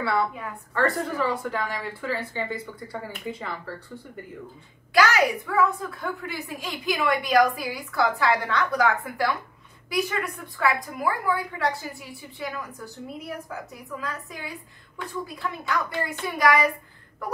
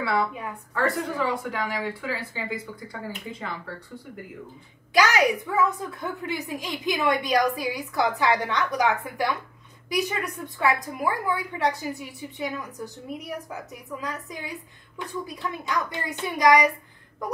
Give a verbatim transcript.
Out. Yes. Our socials are also down there. We have Twitter, Instagram, Facebook, TikTok, and Patreon for exclusive videos. Guys, we're also co-producing a P N O Y B L series called Tie the Knot with Oxen Film. Be sure to subscribe to Maury Maury Productions YouTube channel and social media for updates on that series, which will be coming out very soon, guys.